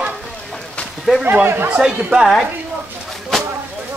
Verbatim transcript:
If everyone could take a bag